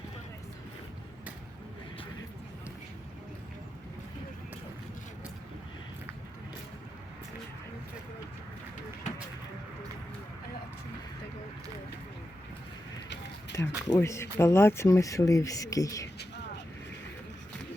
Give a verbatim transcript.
Так, ось палац Мисливський.